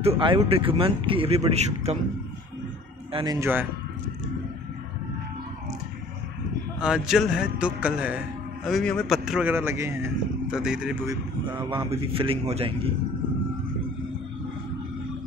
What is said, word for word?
So I would recommend that everybody should come and enjoy. आज जल है तो कल है, अभी भी हमें पत्थर वगैरह लगे हैं तो धीरे धीरे वहाँ पे भी फिलिंग हो जाएंगी।